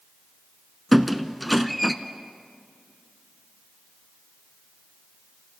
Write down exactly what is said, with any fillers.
(no speech)